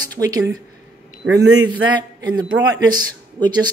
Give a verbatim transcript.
We can remove that, and the brightness, we're just